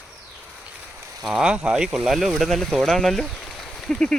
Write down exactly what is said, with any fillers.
ആ ഹായ്, കൊള്ളാലോ, ഇവിടെ നല്ല തോടാണല്ലോ.